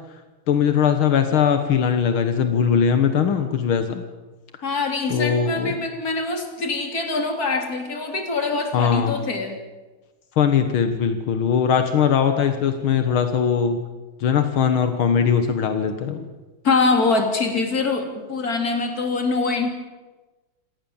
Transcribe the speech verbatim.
तो मुझे थोड़ा सा वैसा फील आने लगा जैसे भूल भुलैया में था ना, कुछ वैसा। हाँ, रिसेंट में भी तो मैं- मैंने वो स्त्री के दोनों पार्ट्स देखे, वो भी थोड़े बहुत फनी तो थे। हाँ, फनी थे बिल्कुल। वो राजकुमार राव था इसलिए उसमें थोड़ा सा वो जो है ना फन और कॉमेडी वो सब डाल देता है वो। हाँ, वो अच्छी थी। फिर पुराने में तो वो नो